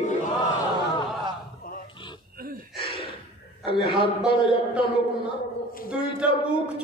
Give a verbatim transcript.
আমি হাত বাড়াই একটা লোক না, দুইটা বুক